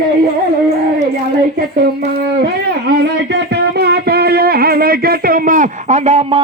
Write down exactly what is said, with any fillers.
அழைக்கட்டுமா அழைக்கட்டுமா தாயே அழைக்கட்டுமா அந்த